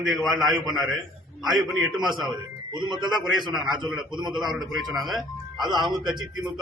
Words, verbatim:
எங்க வார்டில் ஆய்வு பண்ணாரு. ஆய்வு பண்ணி எட்டு மாசம் ஆகுது. பொதுமக்கள் தான் குறைய சொன்னாங்க. நான் சொல்லல, பொதுமக்கள் தான் அவரோட குறைய சொன்னாங்க. அது அவங்க கட்சி திமுக